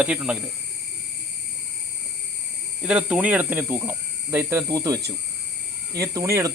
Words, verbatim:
ആക്കിയിട്ടുണ്ടെങ്കിൽ ഇതിൽ തുണിയെടുത്തിന് തൂക്കണം. ഇത് ഇത്രയും തൂത്ത് വെച്ചു. ഈ തുണിയെടുത്ത്